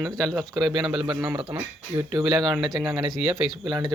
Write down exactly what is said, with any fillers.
Channel subscribe ചെയ്യണം, bell button അമർത്തണം. യൂട്യൂബിലാണ് കാണുന്നത് വെച്ചെങ്കിൽ അങ്ങനെ ചെയ്യുക, ഫേസ്ബുക്കിലാണ്